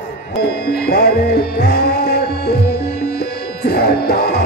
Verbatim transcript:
पर काट जटा